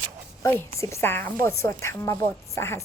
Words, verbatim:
เอ้ยสิบสามบทสวดธรรมบทสหัส